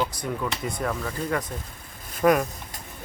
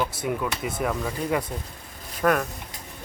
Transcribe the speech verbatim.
Boxing করতেছি আমরা, ঠিক আছে। হ্যাঁ,